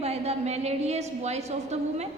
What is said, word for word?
by the melodious voice of the woman.